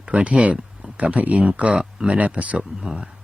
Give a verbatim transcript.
ทวยเทพกับพระอินทร์ก็ไม่ได้ประสบเพราะ